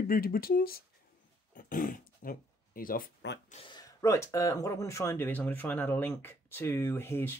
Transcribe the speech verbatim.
Booty buttons. Oh, he's off. Right. Right, uh, what I'm going to try and do is I'm going to try and add a link to his